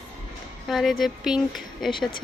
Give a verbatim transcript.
আর এই যে পিঙ্ক এসেছে।